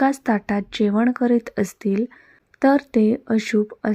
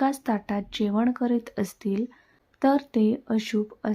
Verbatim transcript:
एकाच ताटात जेवण करीत असतील तर ते अशुभ